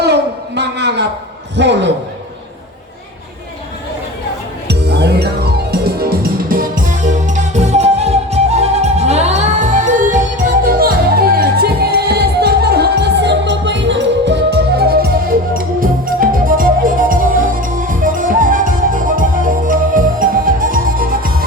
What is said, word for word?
mangalap holong. Ayo na.